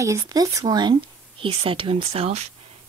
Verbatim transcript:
is this one?" he said to himself,